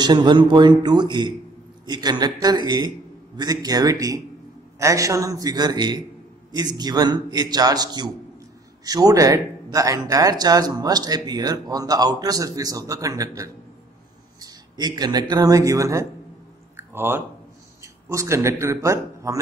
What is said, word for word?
Question one point two A. A conductor A with a cavity as shown in figure A is given a charge Q. Show that the entire charge must appear on the outer surface of the conductor. एक conductor हमें given है और उस conductor पर हमने